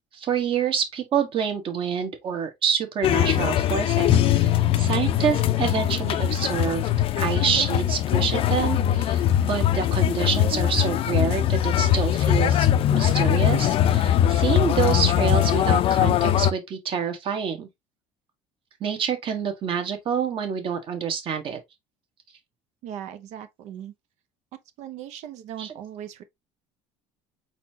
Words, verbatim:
For years, people blamed wind or supernatural forces. Scientists eventually observed ice sheets pushing them, but the conditions are so rare that it still feels mysterious. Seeing those trails without context would be terrifying. Nature can look magical when we don't understand it. Yeah, exactly. Explanations don't always re-